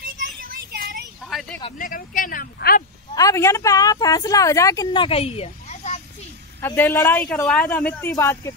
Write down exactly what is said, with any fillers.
देख हमने कभी क्या नाम अब अब यहाँ पे आप फैसला हो जाए किन्ना कही है। अब देख लड़ाई करवाए तो हम इतनी बात के